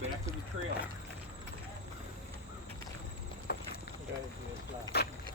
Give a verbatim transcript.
Back to the trail.